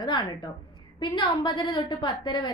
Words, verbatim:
അതാണ് കേട്ടോ. പിന്നെ ഒമ്പതര തൊട്ട് പത്തര വരെ